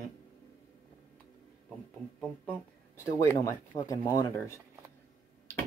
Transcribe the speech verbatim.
Boom, boom, boom, boom. Still waiting on my fucking monitors.